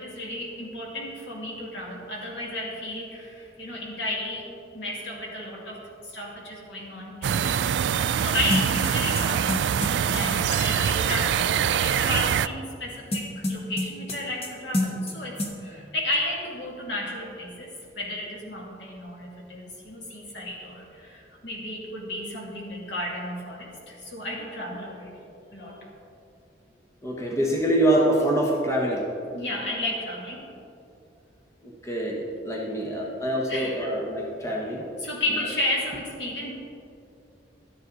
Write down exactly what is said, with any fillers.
It's really important for me to travel. Otherwise, I'll feel, you know, entirely messed up with a lot of stuff which is going on. So I in specific location which I like to travel. So it's like I like to go to natural places, whether it is mountain or if it is, you know, seaside, or maybe it could be something like garden or forest. So I do travel a lot. Okay, basically you are fond of traveling. Yeah, I like traveling. Okay, like me, uh, I also uh, like traveling. So can you share some experience?